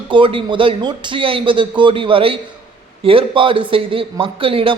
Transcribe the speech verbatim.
கோடி முதல் நூற்றி ஐம்பது கோடி வரை ஏற்பாடு செய்து மக்களிடம்